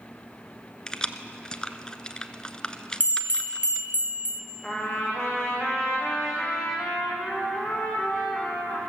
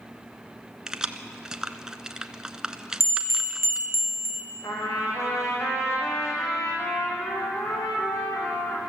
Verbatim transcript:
(no speech)